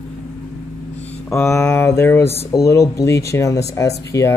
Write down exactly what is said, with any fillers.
Uh, there was a little bleaching on this S P S.